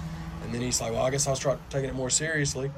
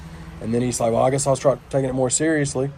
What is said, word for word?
And then he's like, well, I guess I'll start taking it more seriously.